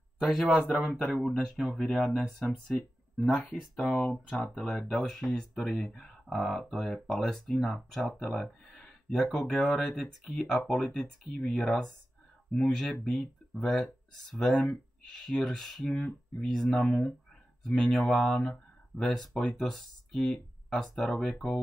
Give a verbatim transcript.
Takže vás zdravím tady u dnešního videa. Dnes jsem si nachystal, přátelé, další historii a to je Palestina. Přátelé, jako geoetický a politický výraz může být ve svém širším významu zmiňován ve spojitosti a starověkou